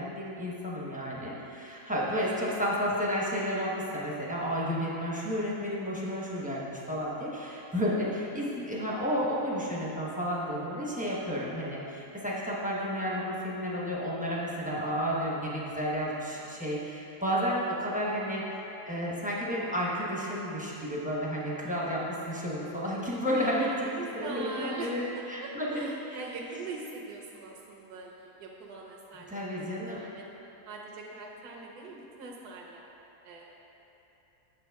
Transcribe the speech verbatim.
bir insanım yani. Ha, böyle çok sansasyonel şeyler olmuşsa mesela, "A, yönetmen, şu yönetmenin başına şu gelmiş." falan diye böyle is ha, o o muymuş yönetmen falan dediğimde şey yapıyorum, hani, mesela kitaplardan uyarlama filmler oluyor, onlara mesela, "A!" diyorum, "Ne de güzel yazmış." şey, bazen o kadar, hani, eee, sanki benim arkadaşımmış gibi, böyle, hani, "Kral yapmışsın şovunu." falan gibi böyle, hani, A! Hani, Yani, yakın da hissediyorsun aslında yapılan eserlere. Tabii canım. Yani, sadece karakterle değil, bütün eserle, eee